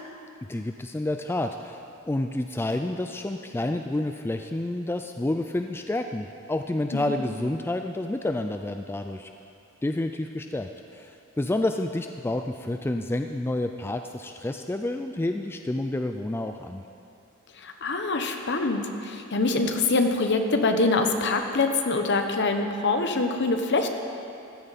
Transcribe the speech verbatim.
Die gibt es in der Tat. Und die zeigen, dass schon kleine grüne Flächen das Wohlbefinden stärken. Auch die mentale Gesundheit und das Miteinander werden dadurch definitiv gestärkt. Besonders in dicht bebauten Vierteln senken neue Parks das Stresslevel und heben die Stimmung der Bewohner auch an. Ah, spannend. Ja, mich interessieren Projekte, bei denen aus Parkplätzen oder kleinen Branchen grüne Flächen